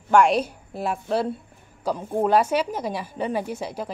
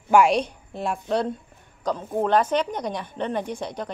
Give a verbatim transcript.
bảy là đơn cẩm cù lá xếp nha cả nhà. Đơn này chia sẻ cho cả